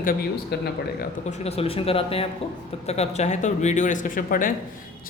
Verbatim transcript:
का भी यूज़ करना पड़ेगा। तो क्वेश्चन का सोल्यूशन कराते हैं आपको, तब तक आप चाहें तो वीडियो डिस्क्रिप्शन पढ़ें।